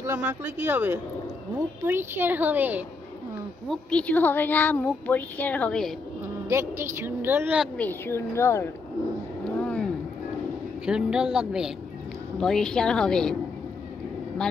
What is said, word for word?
এগুলো মাখলে কি হবে? মুখ পরিষ্কার হবে, মুখ কিছু হবে না, মুখ পরিষ্কার হবে, দেখতে সুন্দর লাগবে, সুন্দর সুন্দর লাগবে, পরিষ্কার হবে।